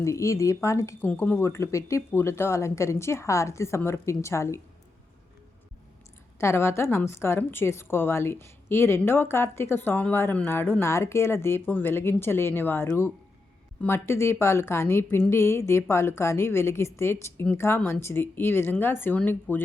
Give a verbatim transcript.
ఈ దీపానికి కుంకుమ బొట్లు పెట్టి పూలతో అలంకరించి హారతి సమర్పించాలి. తర్వాత నమస్కారం చేసుకోవాలి. ఈ రెండవ కార్తీక సోమవారం నాడు నారికేల దీపం వెలిగించలేని వారు మట్టి దీపాలు కానీ పిండి దీపాలు కానీ వెలిగిస్తే ఇంకా మంచిది. ఈ విధంగా శివునికి పూజ